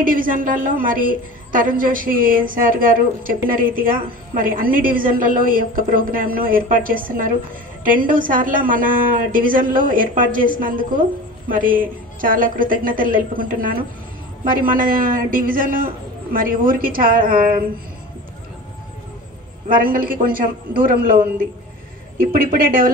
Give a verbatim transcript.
డివిజన్లలో మరి తరుణ్ జోషి సార్ గారు చెప్పిన రీతిగా మరి అన్ని డివిజన్లలో ఈ యొక్క ప్రోగ్రామ్ను ఏర్పాటు చేస్తున్నారు. రెండు సార్ల మన డివిజన్లో ఏర్పాటు చేసినందుకు మరి చాలా కృతజ్ఞతలు తెలుపుకుంటున్నాను. మరి మన డివిజన్ మరి ఊరికి చా వరంగల్కి కొంచెం దూరంలో ఉంది. ఇప్పుడిప్పుడే డెవలప్